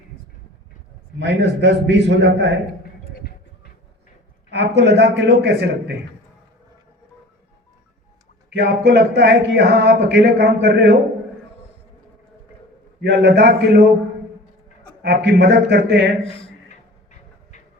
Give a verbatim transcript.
Minus दस बीस हो जाता है। आपको लद्दाख के लोग कैसे लगते हैं? क्या आपको लगता है कि यहां आप अकेले काम कर रहे हो या लद्दाख के लोग आपकी मदद करते हैं?